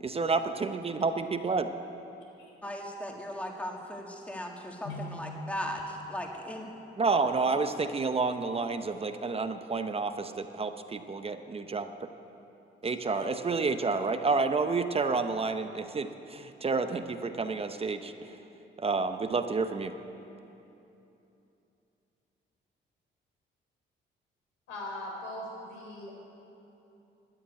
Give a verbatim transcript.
Is there an opportunity in helping people out? That you're like on food stamps or something like that, like in... No, no, I was thinking along the lines of like an unemployment office that helps people get new jobs. H R, it's really H R, right? All right, no, we have Tara on the line. And, and Tara, thank you for coming on stage. Um, we'd love to hear from you.